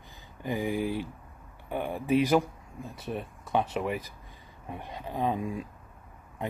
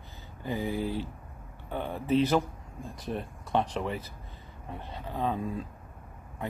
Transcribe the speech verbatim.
a uh, diesel. It's a class oh eight, and I